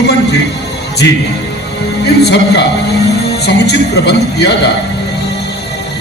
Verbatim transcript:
जी इन सब का समुचित प्रबंध किया जाए।